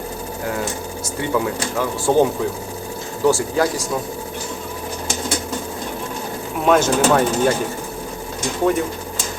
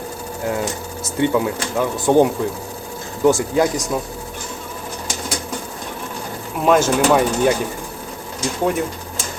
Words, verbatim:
е, стріпами, да, соломкою. Досить якісно. Майже немає ніяких відходів.